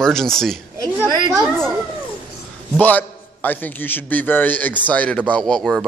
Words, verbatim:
Emergency. Emergency. But I think you should be very excited about what we're about.